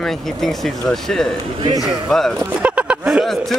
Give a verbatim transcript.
I mean, he thinks he's the shit. He thinks he's buff. That's too